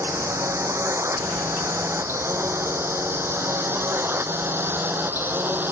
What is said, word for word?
(no speech)